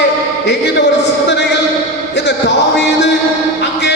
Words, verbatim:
என்கின்ற ஒரு சிந்தனையில் இந்த தாவீது அங்கே